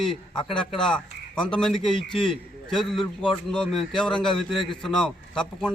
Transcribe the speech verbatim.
అక్కడక్కడ కొంతమందికే ఇచ్చి చేతులు దులుపుకోవడంతో మేము తీవ్రంగా వ్యతిరేకిస్తున్నాం. తప్పకుండా